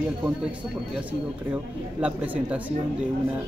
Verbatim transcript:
el contexto porque ha sido, creo, la presentación de una